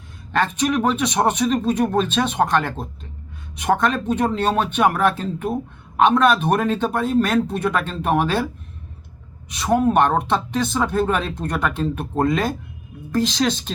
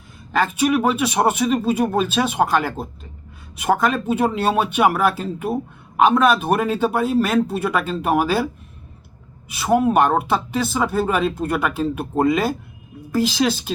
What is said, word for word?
Actually বলছে সরস্বতী পুজো বলছে সকালে করতে। সকালে পুজোর নিয়ম হচ্ছে আমরা কিন্তু আমরা ধরে নিতে পারি মেন পুজোটা কিন্তু আমাদের সোমবার অর্থাৎ তেসরা ফেব্রুয়ারি পুজোটা কিন্তু করলে বিশেষ